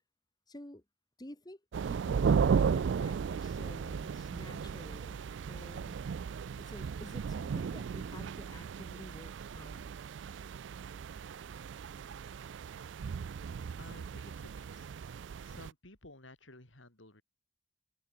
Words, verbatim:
So, do you think people say it's natural or is it is it something that we have to actively work hard on? Um, it depends. Some people naturally handle